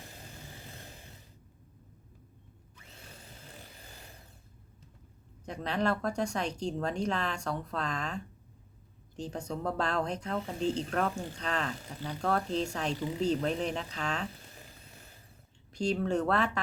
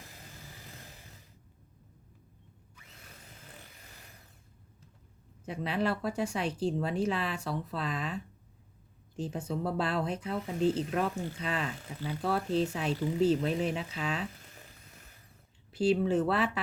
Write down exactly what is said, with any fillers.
จากนั้นเราก็จะใส่กลิ่นวานิลาสองฝาตีผสมเบาๆให้เข้ากันดีอีกรอบหนึ่งค่ะจากนั้นก็เทใส่ถุงบีบไว้เลยนะคะพิมพ์หรือว่า